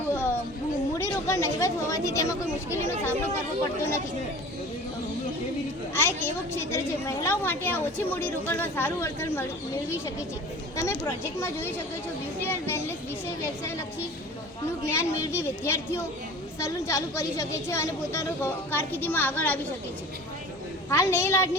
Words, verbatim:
મૂડીરોકાણ નહિવત હોવાથી તેમાં કોઈ મુશ્કેલીનો સામનો કરવો પડતો નથી. આ એક એવું ક્ષેત્ર છે મહિલાઓ માટે આ ઓછી મૂડીરોકાણમાં સારું વળતર મેળવી શકે છે. તમે પ્રોજેક્ટમાં જોઈ શકો છો બ્યુટી એન્ડ વેલનેસ વિષય વ્યવસાયલક્ષીનું જ્ઞાન મેળવી વિદ્યાર્થીઓ સલૂન ચાલુ કરી શકે છે અને પોતાનો કારકિર્દીમાં આગળ આવી શકે છે. હાલ નેઇલ આર્ટની